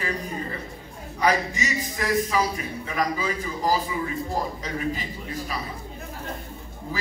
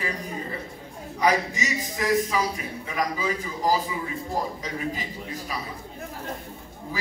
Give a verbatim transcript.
came here, I did say something that I'm going to also report and repeat this time.